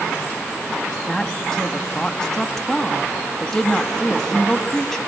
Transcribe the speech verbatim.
sat till the clock struck twelve, but did not see a single creature.